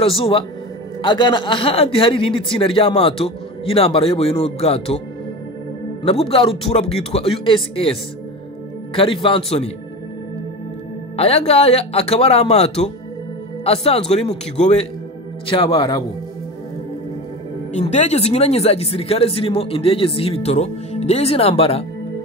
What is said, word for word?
kazuba agana ahandi hari irindi tsinda ry'amato y'intambara yoboye n'ubwato nabwo bwa rutura bwitwa U S S Carl Vinson. Aya ngaya akaba ari amato asanzwe ari mu kigobe cy'Abarabu. Indege zinyuranye za gisirikare zirimo indege zihibitoro, indege z'intambara